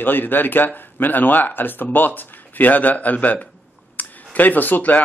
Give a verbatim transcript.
غير ذلك من أنواع الاستنباط في هذا الباب. كيف الصوت لا